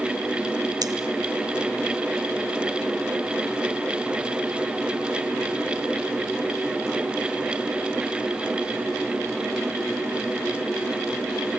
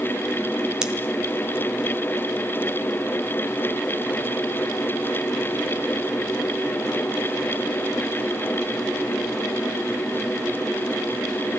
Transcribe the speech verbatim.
(no speech)